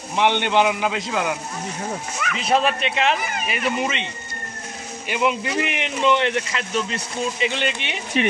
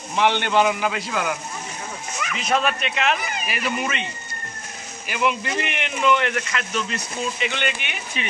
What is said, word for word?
মাল নিয়ে বাড়ান না বেশি বাড়ান বিশ হাজার টাকার এই যে মুড়ি এবং বিভিন্ন এই যে খাদ্য বিস্কুট এগুলো কি